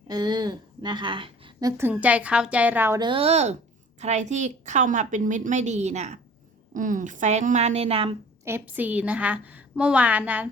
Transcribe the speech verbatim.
เออนะคะนึกถึงใจเขาใจเราเด้อใครที่เข้ามาเป็นมิตรไม่ดีนะอืมแฝงมาในนาม เอฟ ซี นะคะเมื่อวานนั้น